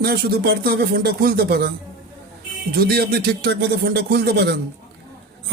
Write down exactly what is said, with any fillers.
আপনার শুধু পারতে হবে ফোনটা খুলতে পারা। যদি আপনি ঠিকঠাক মতো ফোনটা খুলতে পারেন